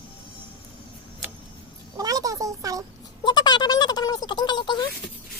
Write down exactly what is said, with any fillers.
बना लेते हैं ऐसे ही सारे। जब तक पराठा बन रहा है तब तक हम उसकी कटिंग कर लेते हैं।